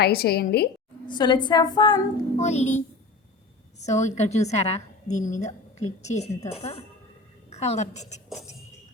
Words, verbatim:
Try చేయండి. So let's have fun only. So ఇక్కడ చూసారా, దీని మీద క్లిక్ చేసిన తర్వాత కలర్